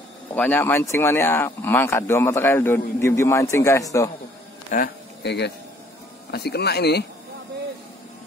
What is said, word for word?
Pokoknya mancing mania mangkat dua mata kail diem diem mancing guys tuh. Ya, oke guys. Masih kena ini.